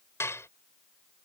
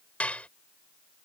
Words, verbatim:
(no speech)